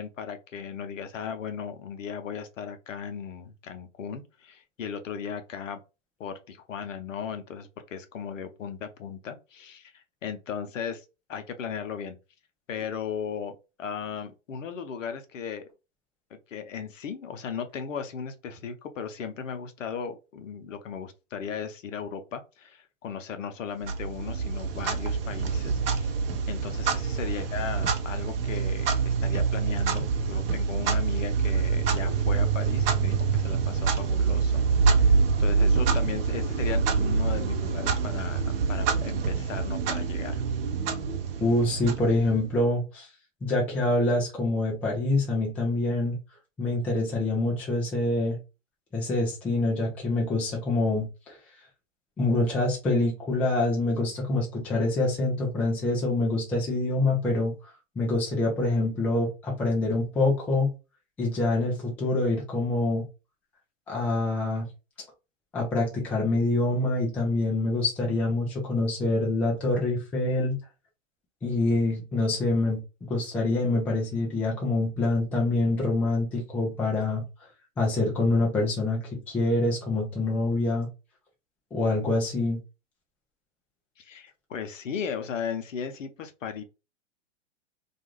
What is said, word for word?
para que no digas, ah, bueno, un día voy a estar acá en Cancún y el otro día acá por Tijuana, ¿no? Entonces, porque es como de punta a punta. Entonces, hay que planearlo bien. Pero ah, uno de los lugares que, que en sí, o sea, no tengo así un específico, pero siempre me ha gustado, mm, lo que me gustaría es ir a Europa, conocer no solamente uno, sino varios países. Entonces ese sería algo que estaría planeando. Yo tengo una amiga que ya fue a París y me dijo que se la pasó fabuloso. Entonces eso también, ese sería uno de mis lugares para, para empezar, ¿no? Para llegar. Uh, sí, por ejemplo, ya que hablas como de París, a mí también me interesaría mucho ese, ese destino, ya que me gusta como muchas películas, me gusta como escuchar ese acento francés o me gusta ese idioma, pero me gustaría, por ejemplo, aprender un poco y ya en el futuro ir como a, a practicar mi idioma y también me gustaría mucho conocer la Torre Eiffel y no sé, me gustaría y me parecería como un plan también romántico para hacer con una persona que quieres, como tu novia o algo así. Pues sí, o sea, en sí, en sí, pues París